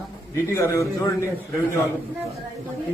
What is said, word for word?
DT గారు ఎవరు చూడండి రెవెన్యూ వాళ్ళు.